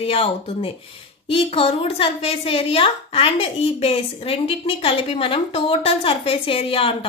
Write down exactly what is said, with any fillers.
Area అవుతుంది. ఈ curved surface area and ఈ బేస్ రెండింటిని కలిపి మనం టోటల్ సర్ఫేస్ ఏరియా అంటాం.